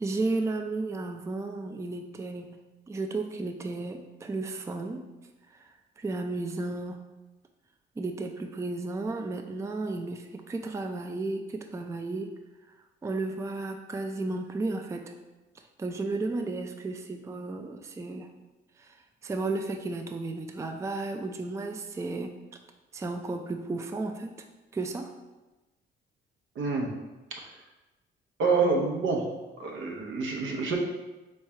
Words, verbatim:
J'ai un ami avant, il était, je trouve qu'il était plus fun, plus amusant, il était plus présent. Maintenant, il ne fait que travailler, que travailler. On le voit quasiment plus en fait. Donc je me demandais est-ce que c'est pas, c'est, c'est pas le fait qu'il a trouvé du travail ou du moins c'est, c'est encore plus profond en fait que ça. Hmm. Euh, bon, euh, je, je, je-